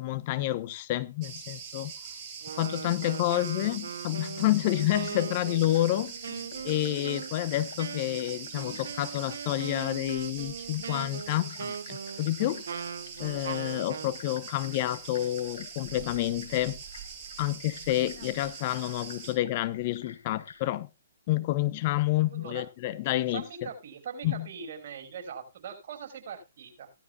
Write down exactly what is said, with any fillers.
montagne russe, nel senso, ho fatto tante cose abbastanza diverse tra di loro e poi adesso che diciamo ho toccato la soglia dei cinquanta, anche un po' di più, eh, ho proprio cambiato completamente, anche se in realtà non ho avuto dei grandi risultati, però incominciamo, voglio Allora, dire, fammi dall'inizio. capire, fammi capire meglio, esatto, da cosa sei partita?